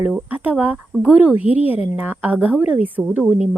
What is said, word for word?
ಅಥವಾ ಗುರು ಹಿರಿಯರನ್ನ ಅಗೌರವಿಸುವುದು ನಿಮ್ಮ